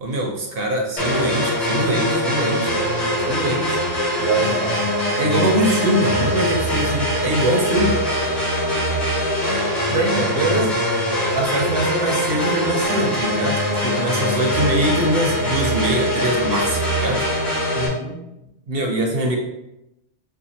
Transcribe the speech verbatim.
Ô meu, os caras são doentes, são doentes, são doentes, são doentes. É igual bagulho de filme, é igual filme. Beleza? A chave começa mais cedo que o lançamento, tá ligado? Começa às oito e meia e termina às duas e meia, três no máximo, tá ligado? Meu, e essa minha amiga